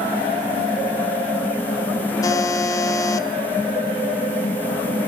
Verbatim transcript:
(no speech)